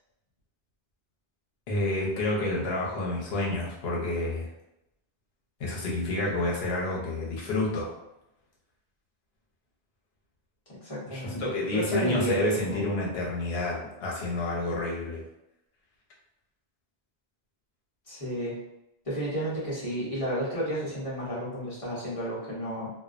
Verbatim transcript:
Eh, creo que el trabajo de mis sueños, porque eso significa que voy a hacer algo que disfruto. Yo siento que diez años se debe sentir una eternidad haciendo algo horrible. Sí, definitivamente que sí. Y la verdad es que los días se sienten más largos cuando estás haciendo algo que no